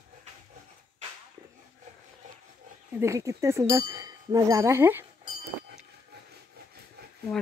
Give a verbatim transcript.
देखिए कितने सुंदर नज़ारा है।